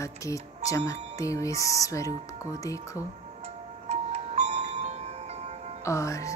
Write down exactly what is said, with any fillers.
के चमकते हुए स्वरूप को देखो और